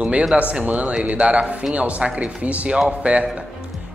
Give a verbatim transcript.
No meio da semana ele dará fim ao sacrifício e à oferta.